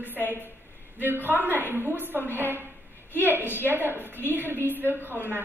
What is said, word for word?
gesagt, willkommen im Haus vom Herrn. Hier ist jeder auf gleicher Weise willkommen.